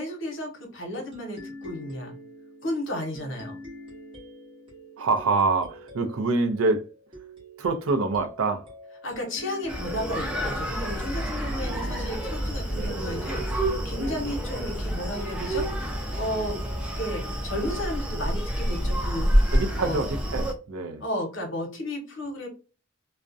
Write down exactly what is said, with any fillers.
계속해서 그 발라드만을 듣고 있냐? 그건 또 아니잖아요. 하하. 그 그분이 인제 트로트로 넘어왔다. 아까 취향이 변화가 있다고 저는 좀 같은 경우에는 사실 트로트 같은 경우에도 굉장히 좀 이렇게 뭐라 그래야 되죠? 어, 그 젊은 사람들도 많이 듣게 됐죠. 그 힙하죠, 힙해. 네. 어, 그러니까 뭐 티비 프로그램